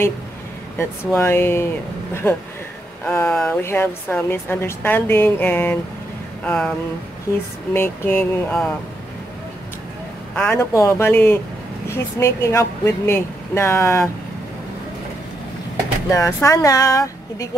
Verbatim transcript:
That's why uh, we have some misunderstanding, and um, he's making uh, ano po, bali he's making up with me na na sana hindi ko